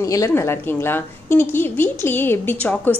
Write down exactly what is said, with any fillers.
எல்லாரும் நல்லா இருக்கீங்களா? இன்னைக்கு வீட்லயே எப்படி சாக்கோஸ்